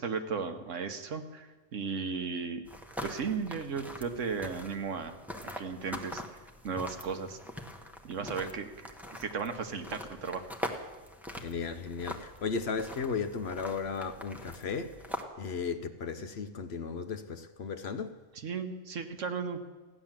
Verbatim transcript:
he vuelto a esto. Y pues sí, yo, yo, yo te animo a, a que intentes nuevas cosas y vas a ver que, que te van a facilitar tu trabajo. Genial, genial. Oye, ¿sabes qué? Voy a tomar ahora un café. Eh, ¿te parece si continuamos después conversando? Sí, sí, claro, Edu.